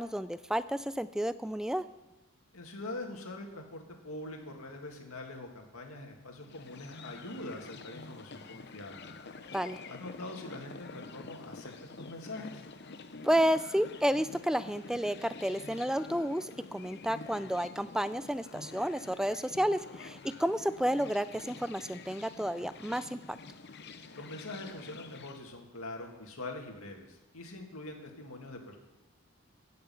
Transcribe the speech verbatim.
donde falta ese sentido de comunidad. En ciudades, usar el transporte público, redes vecinales o campañas en espacios comunes ayuda a acercar información confiable. Vale. ¿Has notado si la gente en el entorno acepta estos mensajes? Pues sí, he visto que la gente lee carteles en el autobús y comenta cuando hay campañas en estaciones o redes sociales. ¿Y cómo se puede lograr que esa información tenga todavía más impacto? Los mensajes funcionan mejor si son claros, visuales y breves, y si incluyen testimonios de personas